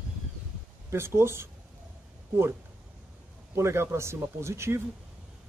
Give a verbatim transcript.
pescoço, corpo. Polegar para cima positivo,